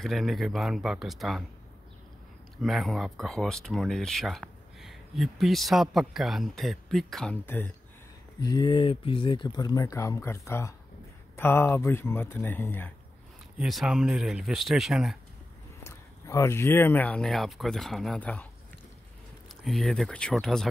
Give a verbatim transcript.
निगहबान पाकिस्तान, मैं हूं आपका होस्ट मुनीर शाह। ये पिज़्ज़ा पक्का थे पिक खान थे, ये पिज़्ज़े के ऊपर मैं काम करता था, अब हिम्मत नहीं है। ये सामने रेलवे स्टेशन है और ये मैं आने आपको दिखाना था। ये देखो छोटा सा